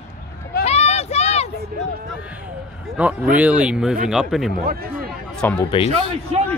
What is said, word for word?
Not really moving up anymore, Fumblebees.